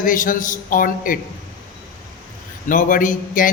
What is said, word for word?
observations on it. Nobody can